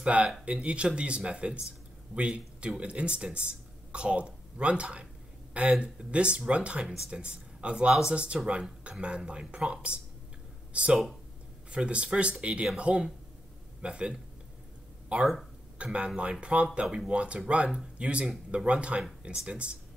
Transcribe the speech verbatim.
that in each of these methods, we do an instance called runtime. And this runtime instance allows us to run command line prompts. So for this first A D M home method, our command line prompt that we want to run using the runtime instance